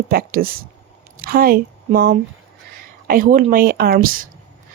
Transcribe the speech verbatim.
practice. Hi, Mom. I hold my arms